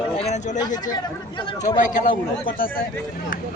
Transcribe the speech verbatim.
এখানে চলে গেছে, সবাই খেলা উপভোগ করতেছে।